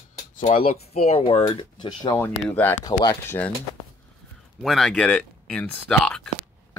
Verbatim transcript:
So I look forward to showing you that collection when I get it in stock.